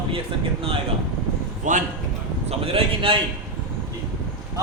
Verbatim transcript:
Reaction कितना आएगा one, समझ रहे कि नहीं?